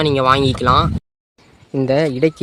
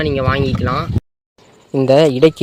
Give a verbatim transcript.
நீங்கள் வாங்கிக்கலாம். இந்த இடைக்கு